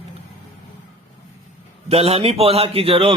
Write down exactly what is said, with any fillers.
दलहनी पौधा की जड़ों